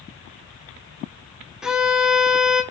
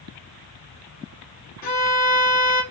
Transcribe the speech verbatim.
(no speech)